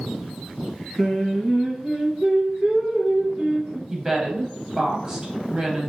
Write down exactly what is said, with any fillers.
He bedded, boxed, ran